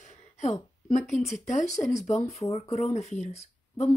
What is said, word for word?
Help, my kind sit thuis en is bang voor coronavirus. Wat